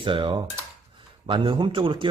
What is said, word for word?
있어요. 맞는 홈 쪽으로 끼워